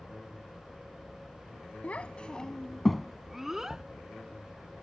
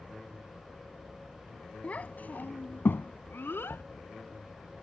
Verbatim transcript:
Okay.